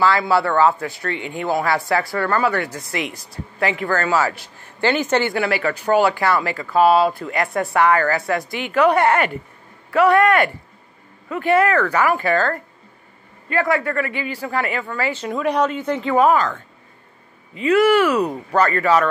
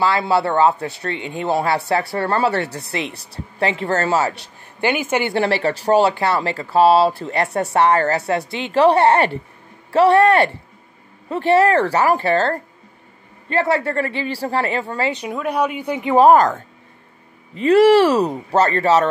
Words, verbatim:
my mother off the street and he won't have sex with her. My mother's deceased. Thank you very much. Then he said he's going to make a troll account, make a call to S S I or S S D. Go ahead. Go ahead. Who cares? I don't care. You act like they're going to give you some kind of information. Who the hell do you think you are? You brought your daughter